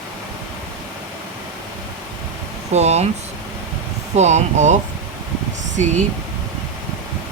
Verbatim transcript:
forms form of C